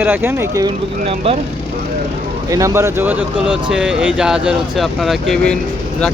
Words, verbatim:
রাখেন এই cabin booking number, এই নাম্বারে যোগাযোগ করলে হচ্ছে এই জাহাজের হচ্ছে আপনারা কেবিন